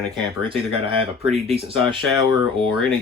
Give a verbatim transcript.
in a camper. It's either got to have a pretty decent sized shower or any